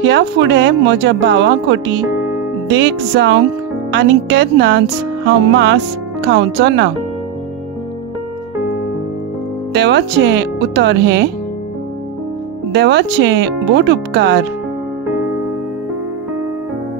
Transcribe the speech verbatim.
ह्या फुडें म्हज्या भावा खोटी देख जावंक आनी केन्नाच हांव मांस खावचो ना। देवाचें उतर हें, देवाचें बोट उपकार।